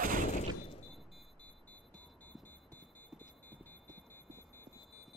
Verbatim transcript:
(no speech)